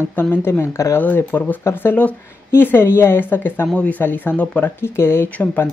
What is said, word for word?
Actualmente me he encargado de poder buscárselos y sería esta que estamos visualizando por aquí, que de hecho en pantalla